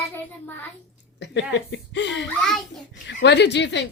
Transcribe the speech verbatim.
Better than mine? Yes. What did you think?